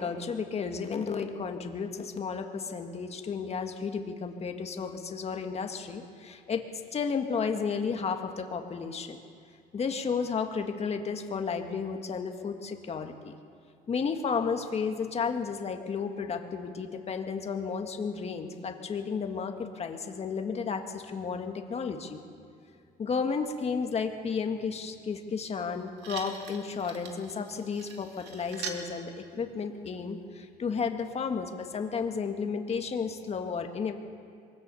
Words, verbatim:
Also, because even though it contributes a smaller percentage to India's G D P compared to services or industry, it still employs nearly half of the population. This shows how critical it is for livelihoods and the food security. Many farmers face the challenges like low productivity, dependence on monsoon rains, fluctuating the market prices, and limited access to modern technology. Government schemes like P M Kish- Kish- Kishan, crop insurance, and subsidies for fertilizers and the equipment aim to help the farmers, but sometimes the implementation is slow or ineffective.